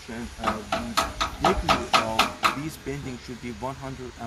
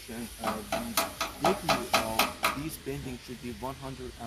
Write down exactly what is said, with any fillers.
Uh, the degree of these bending should be one hundred